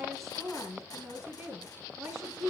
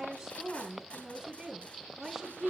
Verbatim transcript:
a storm, and those who do. Why should people